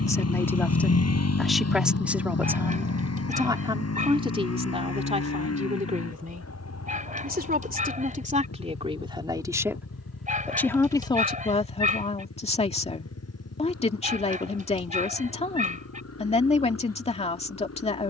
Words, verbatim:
said Lady Lufton, as she pressed Missus Roberts' hand, "that I am quite at ease now that I find you will agree with me." Missus Roberts did not exactly agree with her ladyship, but she hardly thought it worth her while to say so. Why didn't she label him dangerous in time? And then they went into the house and up to their own